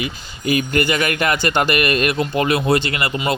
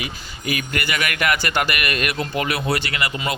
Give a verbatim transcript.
এই ব্রেজা গাড়িটা আছে তাদের এরকম প্রবলেম হয়েছে কিনা তোমরাও